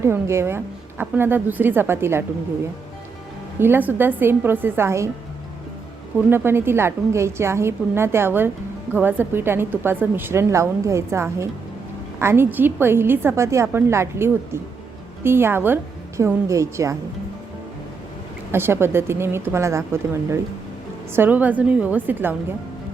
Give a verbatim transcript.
ठेवून घेऊया. आपण आता दुसरी चपाती लाटून घेऊया. हिलासुद्धा सेम प्रोसेस आहे. पूर्णपणे ती लाटून घ्यायची आहे. पुन्हा त्यावर गव्हाचं पीठ आणि तुपाचं मिश्रण लावून घ्यायचं आहे आणि जी पहिली चपाती आपण लाटली होती ती यावर ठेवून घ्यायची आहे. अशा पद्धतीने मी तुम्हाला दाखवते मंडळी. सर्व बाजूने व्यवस्थित लावून घ्या.